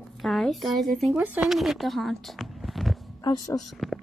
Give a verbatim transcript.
Guys? Guys, I think we're starting to get the haunt. I'm so scared.